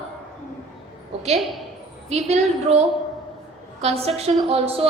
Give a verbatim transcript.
Okay, we will draw construction also